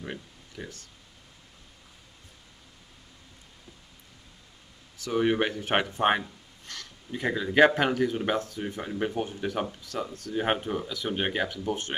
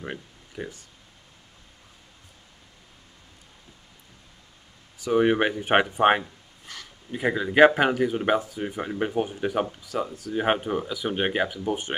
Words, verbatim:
right? Case. So you basically try to find, you calculate the gap penalties or the best, so you find, but also there's some, so you have to assume there are gaps in both directions.